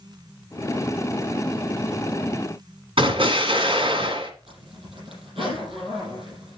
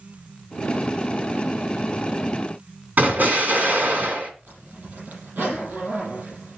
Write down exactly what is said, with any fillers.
(no speech)